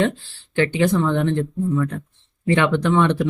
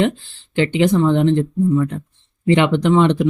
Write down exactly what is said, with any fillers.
గట్టిగా సమాధానం చెప్తుంది అనమాట. మీరు అబద్ధం ఆడుతున్నారు